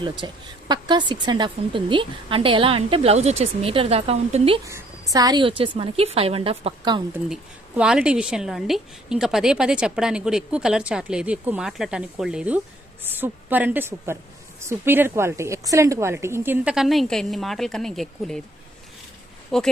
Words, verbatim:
వచ్చాయి. పక్కా six and half ఉంటుంది. అంటే ఎలా అంటే బ్లౌజ్ వచ్చేసి మీటర్ దాకా ఉంటుంది, శారీ వచ్చేసి మనకి ఫైవ్ అండ్ హాఫ్ పక్కా ఉంటుంది. క్వాలిటీ విషయంలో అండి ఇంకా పదే పదే చెప్పడానికి కూడా ఎక్కువ కలర్ చాట్ లేదు, ఎక్కువ మాట్లాడటానికి కూడా లేదు. సూపర్ అంటే super, superior quality, excellent quality. ఇంకెంతకన్నా ఇంకా ఎన్ని మాటల కన్నా ఇంకెక్కువ లేదు.